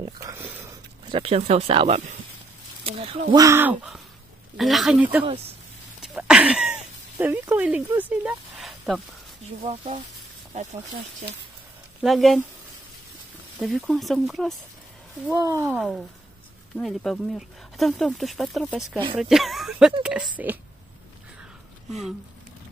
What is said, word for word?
Masarap siyang sausawa. Wow! Ang laki nito. Sabi ko, iligro sila. Ito. Je vois pas. Attention, je tiens. Lagan. Sabi ko, sont gros. Wow! Non, il est pas mûr. Attends, attends, touche pas trop parce qu'après, tu vas te casser. Hmm.